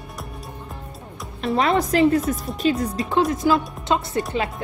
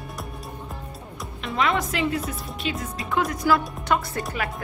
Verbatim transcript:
And why I was saying this is for kids is because it's not toxic like